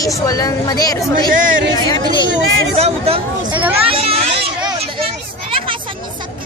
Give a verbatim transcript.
ولا المدارس المدارس يا جماعه